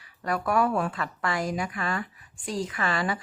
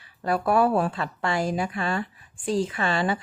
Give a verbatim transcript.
แล้วก็ห่วงถัดไปนะคะสี่ขานะคะ